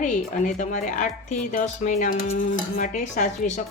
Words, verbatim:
અને તમારે આઠથી દસ મહિના માટે સાચવી શકો